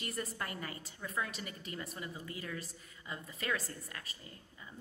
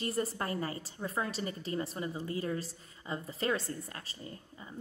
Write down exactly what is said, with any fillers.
Jesus by night, referring to Nicodemus, one of the leaders of the Pharisees, actually. Um,